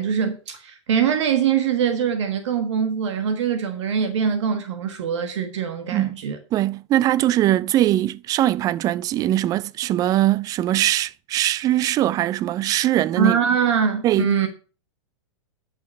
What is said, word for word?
就是感觉他内心世界就是感觉更丰富了，然后这个整个人也变得更成熟了，是这种感觉。对，那他就是最上一盘专辑，那什么什么什么诗诗社还是什么诗人的那啊，被嗯。